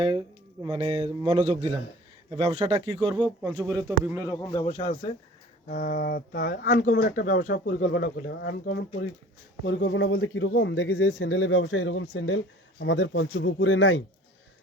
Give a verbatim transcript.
মানে মনোযোগ দিলাম। ব্যবসাটা কি করব, পঞ্চপুরে তো বিভিন্ন রকম ব্যবসা আছে, তা আনকমন একটা ব্যবসা পরিকল্পনা করলাম। আনকমন পরিকল্পনা বলতে কীরকম, দেখি যে স্যান্ডেলের ব্যবসা, এরকম স্যান্ডেল আমাদের পঞ্চপুকুরে নাই।